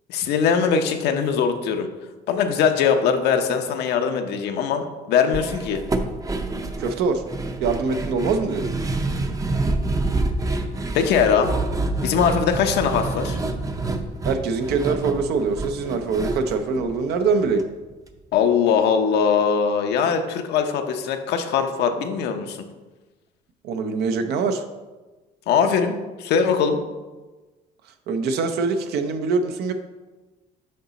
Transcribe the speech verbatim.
Sinirlenmemek için kendimi zor tutuyorum. Bana güzel cevaplar versen sana yardım edeceğim ama vermiyorsun ki. Köfte var. Yardım ettiğin olmaz mı dedim. Peki Erhan, bizim alfabede kaç tane harf var? Herkesin kendi alfabesi oluyorsa sizin alfabede kaç harfin olduğunu nereden bileyim? Allah Allah. Yani Türk alfabesine kaç harf var bilmiyor musun? Onu bilmeyecek ne var? Aferin. Söyle bakalım. Önce sen söyle ki kendin biliyor musun?